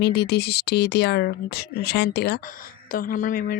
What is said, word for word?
আমি দিদি সৃষ্টি দি আর সায়ন্তিকা। তখন আমরা ম্যামের